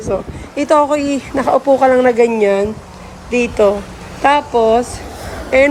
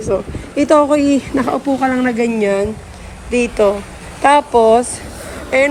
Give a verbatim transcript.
So, ito ako, nakaupo ka lang na ganyan dito. Tapos,